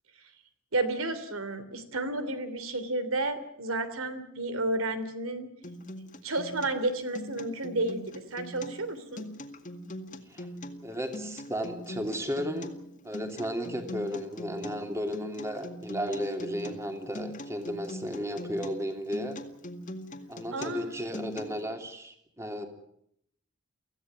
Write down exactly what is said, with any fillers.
Ya biliyorsun İstanbul gibi bir şehirde zaten bir öğrencinin çalışmadan geçinmesi mümkün değil gibi. Sen çalışıyor musun? Evet, ben çalışıyorum. Öğretmenlik yapıyorum. Yani hem bölümümde ilerleyebileyim hem de kendi mesleğimi yapıyor olayım diye. Ama tabii Aa, ki ödemeler, evet,